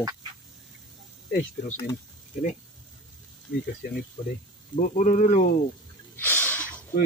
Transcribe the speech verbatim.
Eh terusin ini. Ini kasihan ini pada. Bodoh dulu.